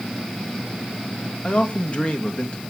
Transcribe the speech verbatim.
I often dream of it.